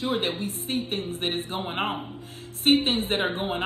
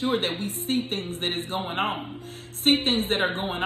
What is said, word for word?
sure that we see things that is going on, see things that are going